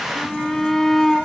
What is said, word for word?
(no speech)